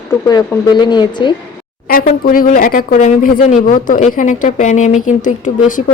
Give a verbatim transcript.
টুকু এরকম বেলে নিয়েছি। এখন পুরিগুলো এক এক করে আমি ভেজে নিব। তো এখানে একটা প্যানে আমি কিন্তু একটু বেশি